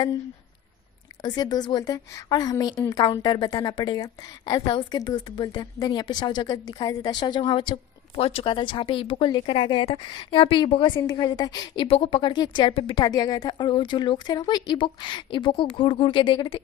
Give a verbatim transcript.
उसके दोस्त बोलते हैं और हमें इनकाउंटर बताना पड़ेगा, ऐसा उसके दोस्त बोलते हैं। देन यहाँ पे शाओजॉ का दिखाया जाता है, शाओजॉ वहाँ बच्चों पहुंच चुका था जहाँ पे ईबो को लेकर आ गया था। यहाँ पे ईबो का सीन दिखाया जाता है, ईबो को पकड़ के एक चेयर पे बिठा दिया गया था और वो जो लोग थे ना वो ईबो ईबो को घूर घूर के देख रहे थे।